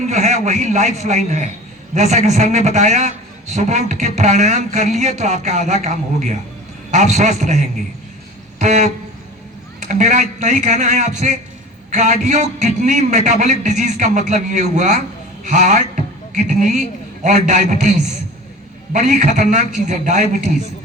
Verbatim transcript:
जो है वही लाइफ लाइन है। जैसा कि सर ने बताया, सुबह उठ के प्राणायाम कर लिए तो आपका आधा काम हो गया, आप स्वस्थ रहेंगे। तो मेरा इतना ही कहना है आपसे। कार्डियो किडनी मेटाबॉलिक डिजीज का मतलब ये हुआ हार्ट, किडनी और डायबिटीज। बड़ी खतरनाक चीज है डायबिटीज।